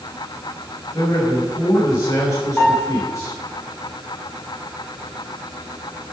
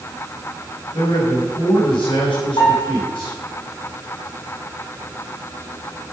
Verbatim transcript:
There have been four disastrous defeats.